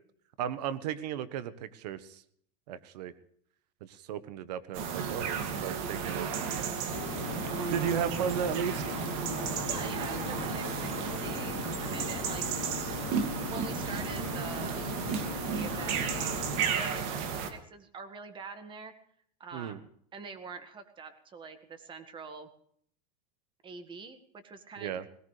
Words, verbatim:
I'm I'm taking a look at the pictures. Actually, I just opened it up and I was like, oh, let's take a look. Did you have fun at least? When we started, the fixes are really bad in there, um, mm. and they weren't hooked up to like the central A V, which was kind of yeah.